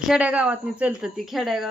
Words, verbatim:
खेड्यागावातनी चलतं ती खेड्यागाव